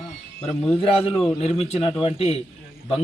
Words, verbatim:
మరి ముదిరాజులు నిర్మించినటువంటి